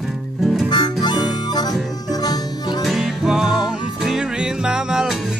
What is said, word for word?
Keep on steering my melody.